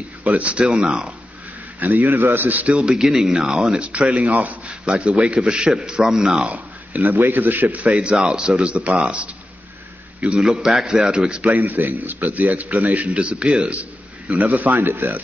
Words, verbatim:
Well, it's still now. And the universe is still beginning now, and it's trailing off like the wake of a ship from now. In the wake of the ship fades out, so does the past. You can look back there to explain things, but the explanation disappears. You'll never find it there.